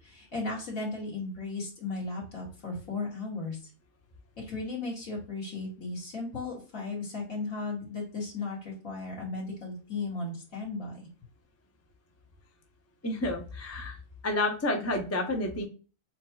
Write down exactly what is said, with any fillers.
and accidentally embraced my laptop for four hours. It really makes you appreciate the simple five second hug that does not require a medical team on standby. You know, a laptop hug definitely